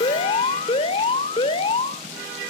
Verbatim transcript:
(no speech)